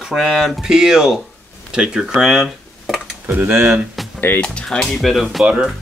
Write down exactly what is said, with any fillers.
crayon peel. Take your crayon, put it in, a tiny bit of butter.